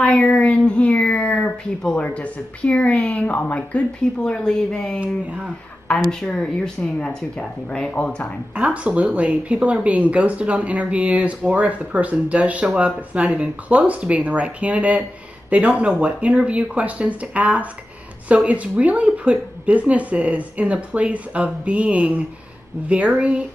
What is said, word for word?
fire in here. People are disappearing. All my good people are leaving. Yeah. I'm sure you're seeing that too, Kathy, right? All the time. Absolutely. People are being ghosted on interviews, or if the person does show up, it's not even close to being the right candidate. They don't know what interview questions to ask. So it's really put businesses in the place of being very